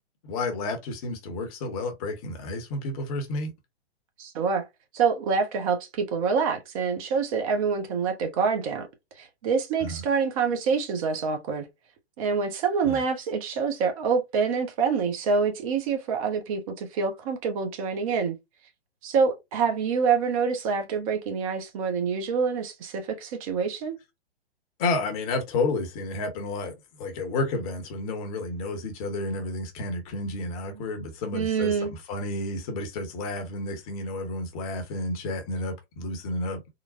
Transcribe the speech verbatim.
Why laughter seems to work so well at breaking the ice when people first meet? Sure. So laughter helps people relax and shows that everyone can let their guard down. This makes Uh, starting conversations less awkward. And when someone right. laughs, it shows they're open and friendly, so it's easier for other people to feel comfortable joining in. So, have you ever noticed laughter breaking the ice more than usual in a specific situation? Oh, I mean, I've totally seen it happen a lot, like at work events when no one really knows each other and everything's kind of cringy and awkward, but somebody says something Mm, funny, somebody starts laughing. Next thing you know, everyone's laughing, chatting it up, loosening up.